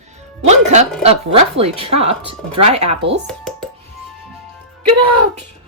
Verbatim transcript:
One cup of roughly chopped dry apples. Get out!